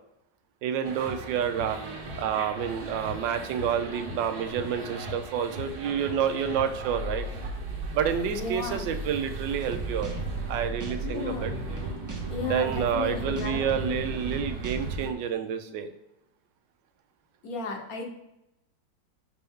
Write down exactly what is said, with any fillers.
even though if you are uh, uh, I mean uh, matching all the uh, measurements and stuff also, you, you're not you're not sure, right? But in these cases, Yeah, it will literally help you out. I really think of it. yeah, Then uh, it will definitely. be a I little, little game changer in this way. yeah, I